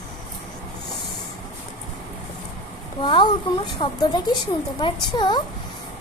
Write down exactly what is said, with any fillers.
Wow, তোমরা শব্দটা কি শুনতে পাচ্ছ?